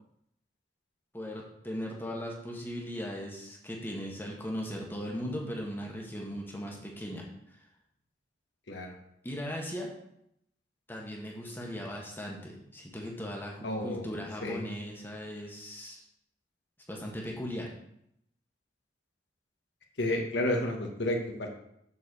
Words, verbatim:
poder tener todas las posibilidades que tienes al conocer todo el mundo, pero en una región mucho más pequeña. Ir a Asia también me gustaría bastante. Siento que toda la Oh, cultura sí. japonesa es, es bastante peculiar. Que, claro, es una cultura que, bueno.